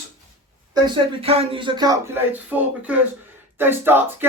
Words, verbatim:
they said we can use a calculator for, because they start to get